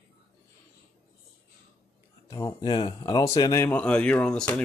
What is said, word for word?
Don't yeah. I don't see a name uh, year on this anymore.